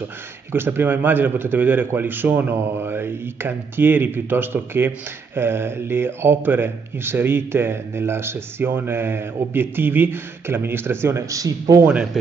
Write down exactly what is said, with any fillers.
In questa prima immagine potete vedere quali sono i cantieri piuttosto che eh, le opere inserite nella sezione obiettivi che l'amministrazione si pone per